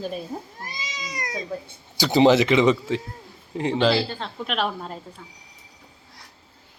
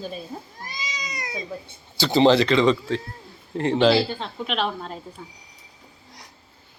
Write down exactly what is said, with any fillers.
चल बच्चू तू माझ्याकडे बघतोय नाही कुठं राऊंड मारायचं सांग